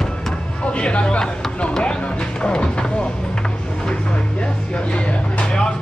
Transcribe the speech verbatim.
Oh, yeah, I found it. No, no, no. This is oh, oh. It's like, yes, yes. Yeah.